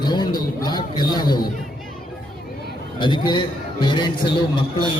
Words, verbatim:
Ground block ಎಲ್ಲ ಹೋಗುತ್ತೆ. ಅದಕ್ಕೆ ಪೇರೆಂಟ್ಸ್ ಎಲ್ಲೂ ಮಕ್ಕಳಲ್ಲಿ